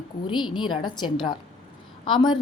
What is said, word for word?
கூறி நீராடச் சென்றார். அமர்